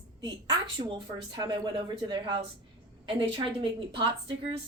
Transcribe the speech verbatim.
the actual first time I went over to their house and they tried to make me pot stickers.